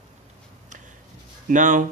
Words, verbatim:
Now,